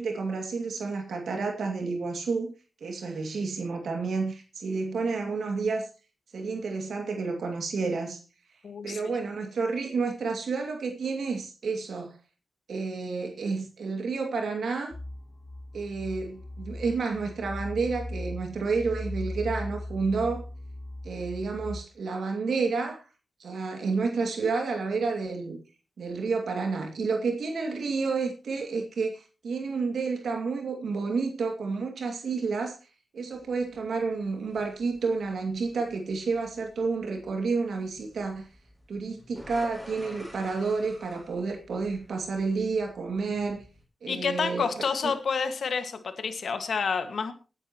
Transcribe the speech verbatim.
con Brasil son las cataratas del Iguazú, que eso es bellísimo también. Si dispones de algunos días, sería interesante que lo conocieras. Uh, Pero sí. bueno, nuestro, nuestra ciudad lo que tiene es eso, eh, es el río Paraná. Eh, es más, nuestra bandera, que nuestro héroe es Belgrano, fundó, eh, digamos, la bandera uh, en nuestra ciudad a la vera del, del río Paraná. Y lo que tiene el río este es que tiene un delta muy bonito con muchas islas. Eso puedes tomar un, un barquito, una lanchita que te lleva a hacer todo un recorrido, una visita turística. Tiene paradores para poder, poder pasar el día, comer. ¿Y qué tan costoso puede ser eso, Patricia? O sea, más